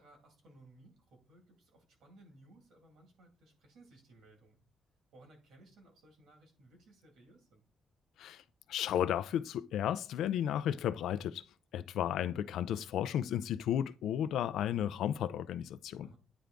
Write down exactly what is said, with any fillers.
der Astronomiegruppe gibt es oft spannende News, aber manchmal widersprechen sich die Meldungen. Woran erkenne ich denn, ob solche Nachrichten wirklich seriös sind? Schaue dafür zuerst, wer die Nachricht verbreitet, etwa ein bekanntes Forschungsinstitut oder eine Raumfahrtorganisation.